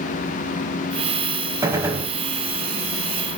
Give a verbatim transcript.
(no speech)